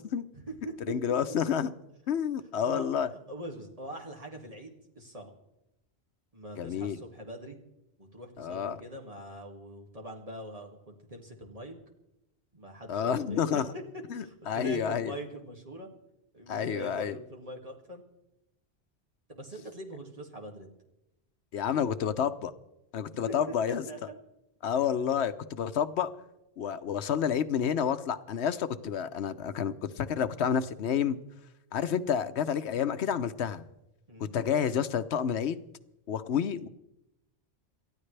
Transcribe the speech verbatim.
ترنج راس. اه والله. بص بص هو احلى حاجه في العيد الصلاه. ما تصحى جميل. الصبح بدري وتروح تصلي اه. كده مع، وطبعا بقى كنت تمسك المايك، ما حدش اه. يعرف غيرك. اللي هي ايوه ايوه. المايك المشهوره، يكون ايوه بيقدر في ايوه. المايك اكتر. بس انت تلاقيك ما كنتش بتصحى بدري انت. يا عم انا كنت بطبق، انا كنت بطبق يا اسطى. اه والله كنت بطبق و- واصلي العيد من هنا واطلع. انا يا اسطى كنت بقى انا أنا كان كنت فاكر لو كنت عامل نفسي نايم. عارف انت جات عليك ايام اكيد عملتها. كنت مم. اجهز يا اسطى طقم العيد واكويه